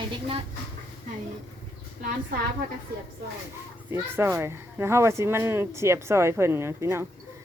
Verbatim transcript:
เด็กน้อยให้ร้านสาพากันเสียบซอยเสียบซอยแล้วเฮาว่าสิมันเสียบซอยเพิ่นพี่น้อง